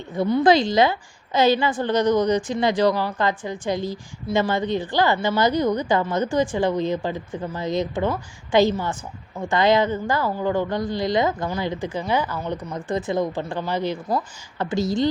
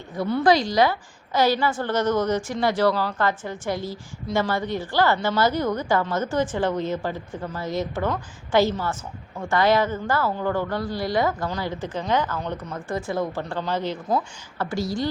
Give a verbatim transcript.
ரொம்ப இல்லை, என்ன சொல்கிறது, ஒரு சின்ன ஜோகம், காய்ச்சல், சளி இந்த மாதிரி இருக்குல்ல, அந்த மாதிரி ஒரு த மருத்துவ செலவு ஏற்படுத்துக்க மாதிரி ஏற்படும் தை மாதம். தாயாக இருந்தால் அவங்களோட உடல்நிலையில் கவனம் எடுத்துக்கோங்க, அவங்களுக்கு மருத்துவ செலவு பண்ணுற மாதிரி இருக்கும். அப்படி இல்லை